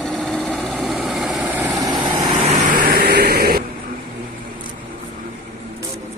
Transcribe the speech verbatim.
(no speech)